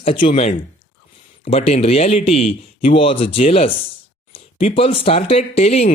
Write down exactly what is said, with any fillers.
achievement. But in reality, he was jealous. People started telling